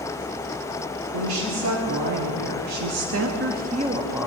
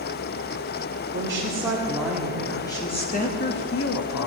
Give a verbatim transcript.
When she sat lying there, she stamped her heel upon